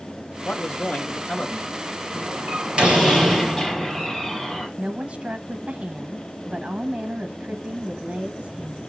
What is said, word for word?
what was going to become of me. No one struck with the hand, but all manner of tripping with legs and